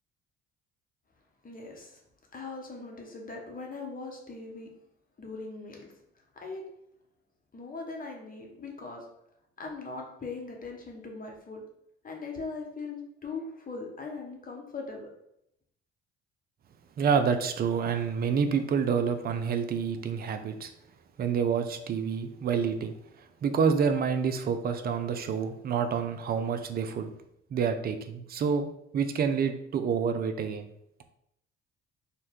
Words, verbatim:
Yes, I also noticed that when I watch T V during meals, I eat more than I need because I'm not paying attention to my food, and later I feel too full and uncomfortable. Yeah, that's true. And many people develop unhealthy eating habits when they watch T V while eating because their mind is focused on the show, not on how much they food they are taking. So, which can lead to overweight again.